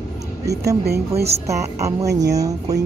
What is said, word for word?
E também vou estar amanhã com